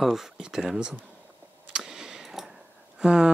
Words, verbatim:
of items. Uh,